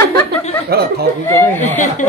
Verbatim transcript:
ก็ขอบคุณเจ้าแม่